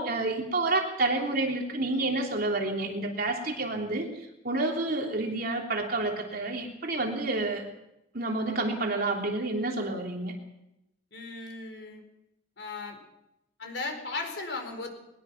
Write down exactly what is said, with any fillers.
அ இப்ப வர தலைமுறைகளுக்கு நீங்க என்ன சொல்ல வரீங்க? இந்த பிளாஸ்டிக்க வந்து உணவு ரீதியான பழக்கவழக்கத்த எப்படி வந்து நம்ம வந்து கம்மி பண்ணலாம் அப்படிங்கிறது என்ன சொல்ல வரீங்க? ம். ஆ அந்த பார்சல் வாங்கும்போது